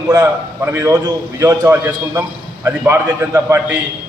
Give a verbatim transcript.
కూడా మనం ఈరోజు విజయోత్సవాలు చేసుకుంటాం. అది భారతీయ జనతా పార్టీ